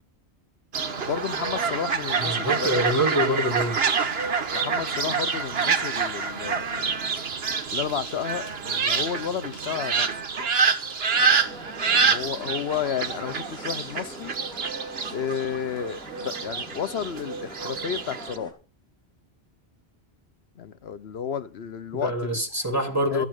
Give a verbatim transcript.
برضه محمد صلاح من الناس اللي رونالدو برضه جامد. محمد صلاح برضه من الناس اللي, اللي انا بعشقها. هو الولد بيشتغل هو هو يعني انا ما شفتش واحد مصري إيه يعني وصل للاحترافيه بتاعت صلاح، يعني اللي هو الوقت صلاح برضه